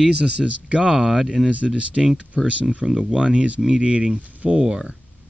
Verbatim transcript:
Jesus is God and is a distinct person from the one he is mediating for.